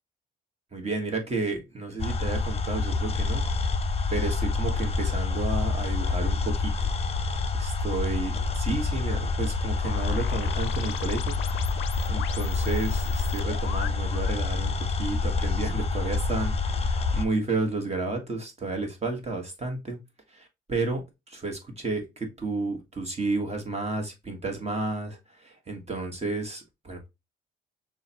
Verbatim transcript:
Muy bien, mira que no sé si te había contado, yo creo que no, pero estoy como que empezando a, a dibujar un poquito. Estoy, sí, sí, mira, pues como que no lo tomé tanto en el colegio, entonces estoy retomando, me voy a relajar un poquito, aprendiendo, todavía están muy feos los garabatos, todavía les falta bastante, pero yo escuché que tú, tú sí dibujas más y pintas más, entonces, bueno.